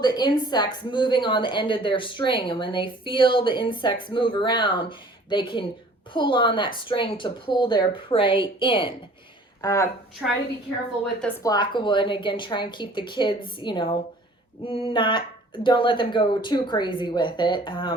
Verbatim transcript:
the insects moving on the end of their string, and when they feel the insects move around, they can pull on that string to pull their prey in. Uh, try to be careful with this block of wood, and again, try and keep the kids, you know, not, don't let them go too crazy with it. Um,